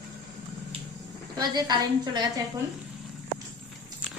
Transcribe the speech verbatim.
তো যে কারেন্ট চলে গেছে এখন।